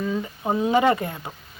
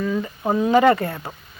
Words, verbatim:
ഒന്നര ക്യാബ്